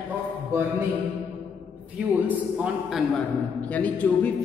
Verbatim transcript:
of burning fuels on environment, यानी जो भी